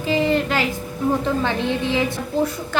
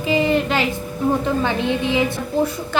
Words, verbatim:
কে rice মতন বানিয়ে দিয়েছে। পশু